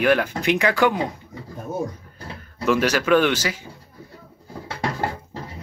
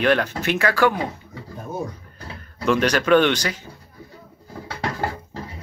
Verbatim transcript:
¿De la finca cómo? ¿Dónde se produce?